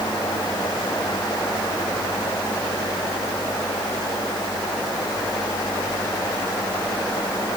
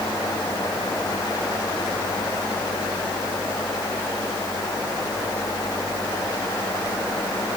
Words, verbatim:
(no speech)